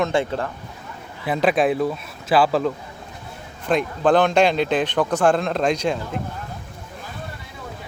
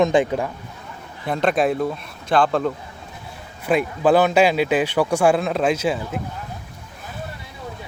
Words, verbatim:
ఉంటాయి ఇక్కడ ఎండ్రకాయలు చేపలు ఫ్రై భలే ఉంటాయండి టేస్ట్. ఒక్కసారైనా ట్రై చేయాలి.